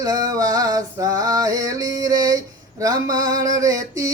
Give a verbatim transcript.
લવા સાહેલી રે રમણ રેતી